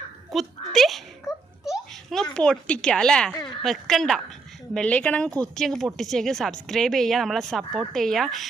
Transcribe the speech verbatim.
കുത്തി അങ്ങ് പൊട്ടിക്കുക അല്ലേ, വെക്കണ്ട. ബെല്ലൈക്കൺ അങ്ങ് കുത്തി അങ്ങ് പൊട്ടിച്ചേക്ക്. സബ്സ്ക്രൈബ് ചെയ്യുക, നമ്മളെ സപ്പോർട്ട് ചെയ്യുക.